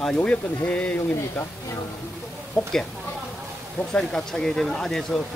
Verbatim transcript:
아, 요게 건 해용입니까? 아, 곱게. 독살이 꽉 차게 되면 안에서